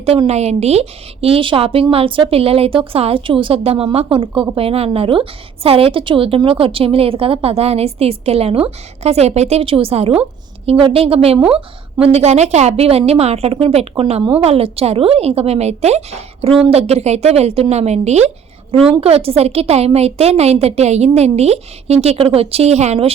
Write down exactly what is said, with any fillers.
అయితే ఉన్నాయండి. ఈ షాపింగ్ మాల్స్లో పిల్లలైతే ఒకసారి చూసొద్దామమ్మా కొనుక్కోకపోయినా అన్నారు. సరే అయితే చూడడంలో ఖర్చేమీ లేదు కదా పదా అనేసి తీసుకెళ్ళాను. కాసేపు అయితే ఇవి చూసారు. ఇంకోటి ఇంకా మేము ముందుగానే క్యాబ్ ఇవన్నీ మాట్లాడుకుని పెట్టుకున్నాము. వాళ్ళు వచ్చారు. ఇంకా మేమైతే రూమ్ దగ్గరికి అయితే వెళ్తున్నామండి. రూమ్కి వచ్చేసరికి టైం అయితే నైన్ థర్టీ అయ్యిందండి. ఇంక ఇక్కడికి వచ్చి హ్యాండ్ వాష్